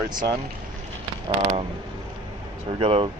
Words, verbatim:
Right, son. Um, so we got a